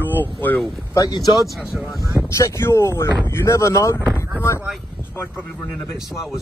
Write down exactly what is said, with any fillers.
Your oil. Thank you, Todd. That's all right, mate. Check your oil. You never know. That's right. It's probably running a bit slow as